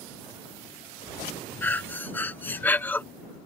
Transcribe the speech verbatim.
(no speech)